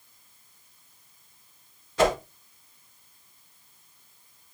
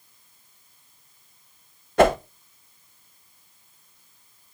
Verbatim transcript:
(no speech)